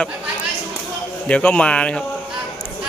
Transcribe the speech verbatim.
เดี๋ยวก็มานะครับ